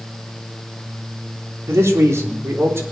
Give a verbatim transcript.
For this reason, we ought to